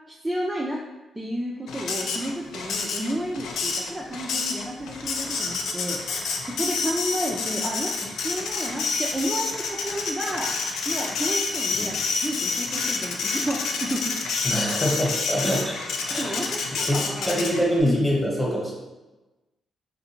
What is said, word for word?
必要ないなっていうことをその時に思えるっていうだから単純にやらされてるだけじゃなくて、そこで考えて、あ、必要ないなって思えるところがもうその時点で人生成功してると思うんですよ。結果的に見えたらそうかもしれない。